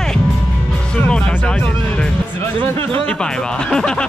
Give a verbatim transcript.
数梦强加一点，对，十分十分一百吧。